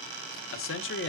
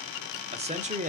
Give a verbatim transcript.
A century